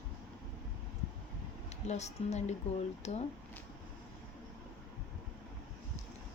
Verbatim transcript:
ఇలా వస్తుందండి గోల్డ్తో.